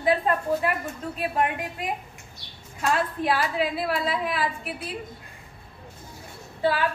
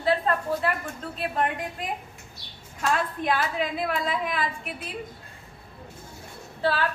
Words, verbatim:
सुंदर सा पौधा गुड्डू के बर्थडे पे खास याद रहने वाला है आज के दिन। तो आप